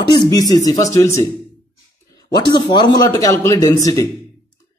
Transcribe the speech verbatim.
What is B C C? First we will see. What is the formula to calculate density?